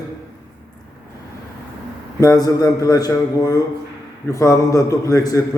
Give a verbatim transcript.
Mənzildən pilləkəni qoyub, yuxarını da dupleks etmək